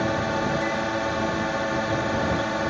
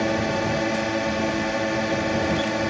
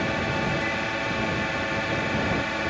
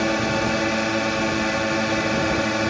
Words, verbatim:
(no speech)